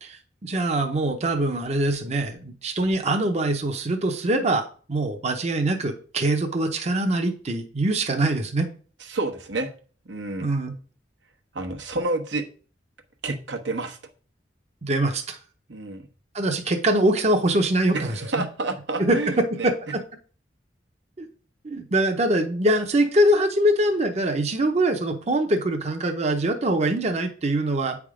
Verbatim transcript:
じゃあ、もう多分あれですね、人にアドバイスをするとすれば、もう間違いなく継続は力なりって言うしかないですね。そうですね。うん。うん。あの、そのうち結果出ますと。出ますと。うん。ただし結果の大きさは保証しないよって話ですね。ね。だからただ、いや、せっかく始めたんだから、一度ぐらいそのポンってくる感覚を味わった方がいいんじゃないっていうのは